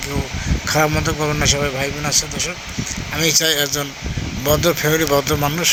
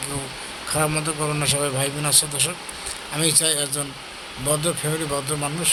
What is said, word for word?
খারাপ মতো করবেন না সবাই ভাই বোন আছে দর্শক। আমি চাই একজন ভদ্র ফ্যামিলি ভদ্র মানুষ